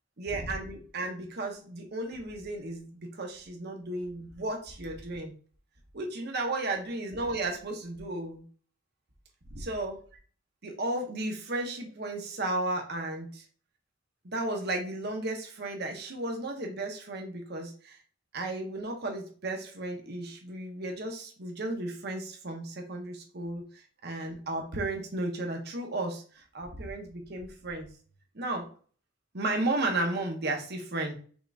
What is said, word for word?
Yeah, and and because the only reason is because she's not doing what you're doing, which you know that what you're doing is not what you're supposed to do. So the all the friendship went sour, and that was like the longest friend. That she was not a best friend, because I will not call it best friend ish. We we are just we just be friends from secondary school, and our parents know each other through us. Our parents became friends. Now, my mom and her mom, they are still friends.